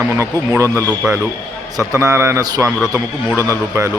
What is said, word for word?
మునకు మూడు వందల రూపాయలు, సత్యనారాయణ స్వామి వ్రతముకు మూడు వందల రూపాయలు.